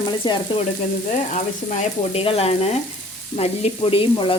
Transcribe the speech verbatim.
നമ്മൾ ചേർത്ത് കൊടുക്കുന്നത് ആവശ്യമായ പൊടികളാണ്. മല്ലിപ്പൊടി, മുളക്